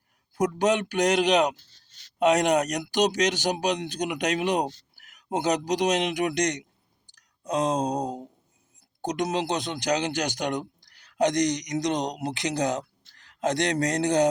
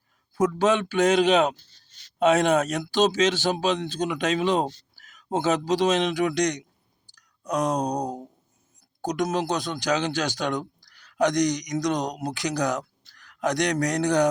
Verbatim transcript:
Football ప్లేయర్గా ఆయన ఎంతో పేరు సంపాదించుకున్న టైంలో ఒక అద్భుతమైనటువంటి కుటుంబం కోసం త్యాగం చేస్తాడు. అది ఇందులో ముఖ్యంగా అదే మెయిన్గా